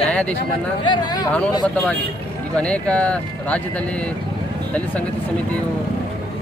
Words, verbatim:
ನ್ಯಾಯಾಧೀಶನನ್ನು ಕಾನೂನುಬದ್ಧವಾಗಿ ಈಗ ಅನೇಕ ರಾಜ್ಯದಲ್ಲಿ ದಲಿತ ಸಂಘರ್ಷ ಸಮಿತಿಯು